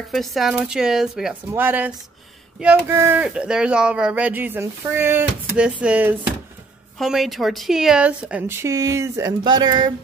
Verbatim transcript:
breakfast sandwiches. We got some lettuce, yogurt. There's all of our veggies and fruits. This is homemade tortillas and cheese and butter.